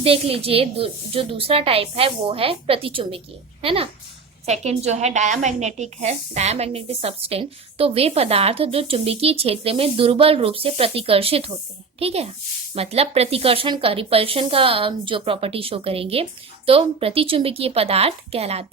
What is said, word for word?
देख लीजिए जो दूसरा टाइप है वो है प्रतिचुंबकीय, है ना। सेकंड जो है डायामैग्नेटिक है, डायामैग्नेटिक सब्सटेंस। तो वे पदार्थ जो चुंबकीय क्षेत्र में दुर्बल रूप से प्रतिकर्षित होते हैं, ठीक है, मतलब प्रतिकर्षण का, रिपल्शन का जो प्रॉपर्टी शो करेंगे, तो प्रतिचुंबकीय पदार्थ कहलाते हैं।